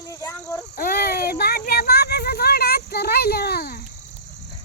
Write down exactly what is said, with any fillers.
बाप्या बाप्याचं थोडं राहिलं बघा.